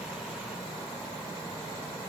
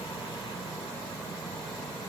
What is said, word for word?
(no speech)